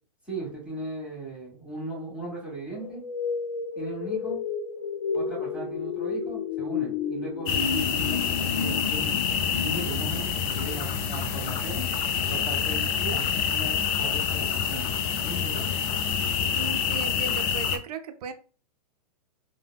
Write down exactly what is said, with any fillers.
Sí, usted tiene un, un hombre sobreviviente, tiene un hijo, otra persona tiene otro hijo, se unen y luego el hijo de la transportación, los características, sí, entiendo. Pues yo creo que puede